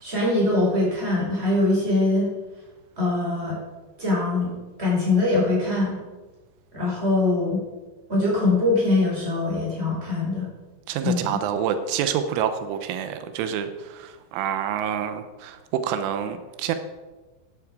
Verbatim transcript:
悬疑的我会看，还有一些呃讲感情的也会看，然后我觉得恐怖片有时候也挺好看的。真的假嗯，的？我接受不了恐怖片，我就是，啊、我可能先